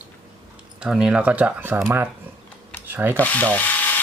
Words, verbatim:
เท่านี้เราก็จะสามารถใช้กับดอก